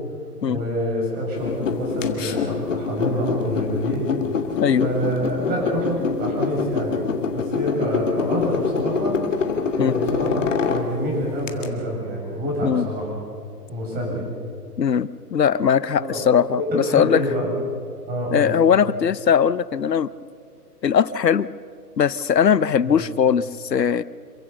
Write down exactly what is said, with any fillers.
إمم. وسأل شرطة مثلًا أكتر حضانة وهي بديهي، أيوه. فلأ الراجل بيبقى حريص يعني، بس هي كمنظر بصراحة هي إمم. بصراحة جميلة أوي، أوي، أوي يعني متعة إمم. بصراحة ومسلي. إمم، لأ معاك حق الصراحة، وأنت بس أقول بتحب إيه لك بقى؟ آآ، آه. هو أنا كنت لسه هاقول لك إن أنا القطر حلو، بس أنا ما باحبوش خالص.